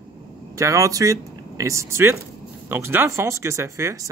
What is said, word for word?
quarante-huit, ainsi de suite. Donc, dans le fond, ce que ça fait, ça